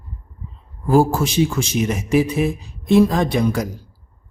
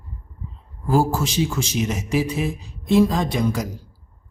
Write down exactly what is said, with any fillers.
वो खुशी खुशी रहते थे इन आ जंगल।